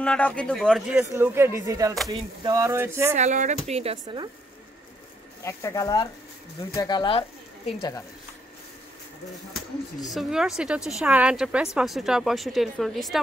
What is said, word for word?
ওনাটাও কিন্তু গর্জিয়াস লুকে digital print দেওয়া রয়েছে, সালোয়ারে প্রিন্ট আছে না, একটা কালার, দুইটা কালার, তিনটা কালার। সো ভিউয়ার্স, এটা হচ্ছে শাহানা এন্টারপ্রাইজ, পাঁচশো টাকা পঁয়ষট্টি টেলিফোন